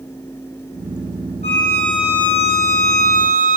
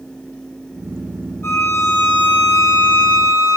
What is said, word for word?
(no speech)